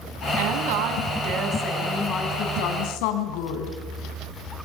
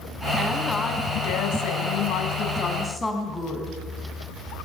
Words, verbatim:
And I dare say you might have done some good.